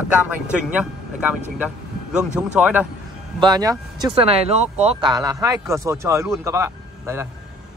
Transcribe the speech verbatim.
Cam hành trình nhá, đây cam hành trình đây, gương chống chói đây. Và nhá, chiếc xe này nó có cả là hai cửa sổ trời luôn các bác ạ. Đây này,